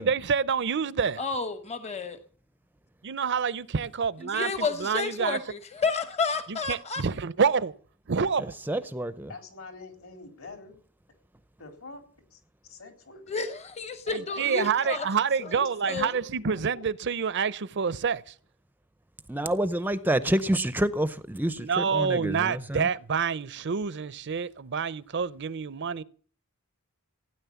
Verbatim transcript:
They said don't use that. Oh, my bad. You know how like you can't call blind people blind. You gotta. You can't. Whoa, whoa. A sex worker. That's not any better. The fuck, sex worker. You said don't. Yeah, how did how did it go? Like, how did she present it to you and ask you for a sex? No, nah, it wasn't like that. Chicks used to trick off. Used to no, trick on niggas. No, not you know that. Buying you shoes and shit, or buying you clothes, giving you money.